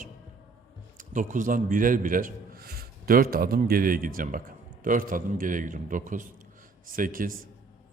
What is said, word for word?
dokuzdan birer birer dört adım geriye gideceğim bakın. dört adım geriye gidiyorum. dokuz, sekiz,